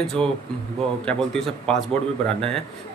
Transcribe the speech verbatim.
जो वो क्या बोलते हैं उसे पासपोर्ट भी बनाना है,